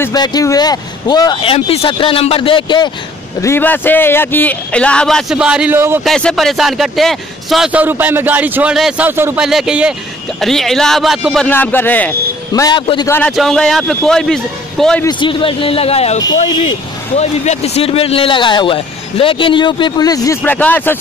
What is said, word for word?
बैठी हुए है वो एमपी सत्रह नंबर देख के रीवा से या कि इलाहाबाद से बाहरी लोगों को कैसे परेशान करते हैं। सौ सौ रुपए में गाड़ी छोड़ रहे हैं, सौ सौ रुपए लेके ये इलाहाबाद को बदनाम कर रहे हैं। मैं आपको दिखाना चाहूँगा यहाँ पे कोई भी कोई भी सीट बेल्ट नहीं लगाया हुआ, कोई भी कोई भी व्यक्ति सीट बेल्ट नहीं लगाया हुआ है। लेकिन यूपी पुलिस जिस प्रकार से